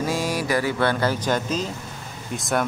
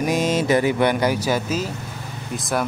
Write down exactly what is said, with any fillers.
Ini dari bahan kayu jati bisa